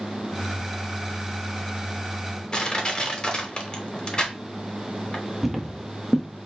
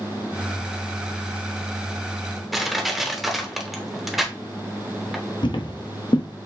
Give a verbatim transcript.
(no speech)